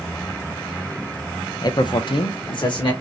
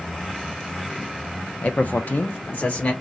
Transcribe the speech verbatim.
April fourteenth, assassinate